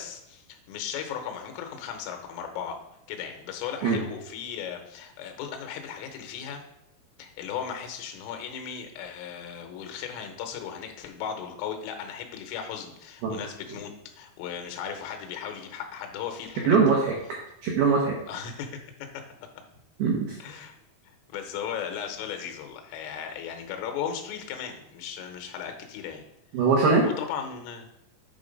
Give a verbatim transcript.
مش شايفه رقم واحد، ممكن رقم خمسه رقم اربعه كده يعني. بس هو لا حلو. مم. وفي آه، بص انا بحب الحاجات اللي فيها اللي هو ما احسش ان هو انمي والخير هينتصر وهنقتل بعض والقوي، لا انا احب اللي فيها حزن آه. وناس بتموت ومش عارف وحد بيحاول يجيب حق حد، هو فيه الحاجات شكلهم دي. مضحك، شكلهم مضحك. مم. بس هو لا بس هو لذيذ والله، يعني جربه، هو مش طويل كمان، مش مش حلقات كتيره يعني. ما هو شونين. وطبعا